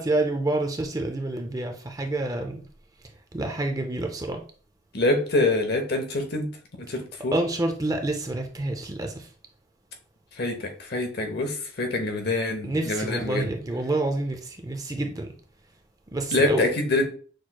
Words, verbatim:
يعني، وبعرض شاشتي القديمة للبيع، فحاجة، لا حاجة جميلة بصراحة. لعبت لعبت انشارتد انشارتد فور. انشارت لا لسه ما لعبتهاش للأسف. فايتك فايتك بص، فايتك جمدان نفسي جمدان والله يا بجد. ابني، والله العظيم نفسي نفسي جدا، بس لعبت لو اكيد